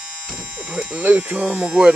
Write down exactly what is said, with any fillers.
Nyt on mun